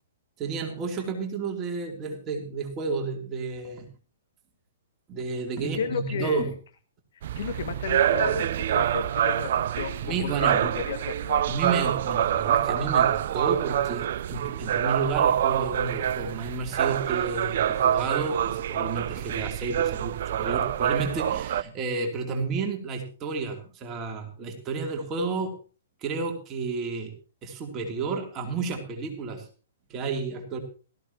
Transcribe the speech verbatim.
Serían ocho capítulos de, de, de, de juego, de, de, de, de ¿Y qué es lo game, que, todo. qué es lo que más te ha Der gustado de, Intercity einhundertdreiundzwanzig Mi, bueno, dreiundsiebzig von a mí me, Stein und so weiter la verdad es que a war mí me total gustó porque, vorbereitet für en, en primer Zuzeller, lugar, fue Baubahnhof der el Dinge. juego más inmersivo Erste que, Hälfte, die que he Abfahrtszeit jugado, wurde probablemente G T A seis, siebenundfünfzig, das ist super, probablemente, eh, pero también la historia, o sea, la historia del juego creo que es superior a muchas películas que hay actual,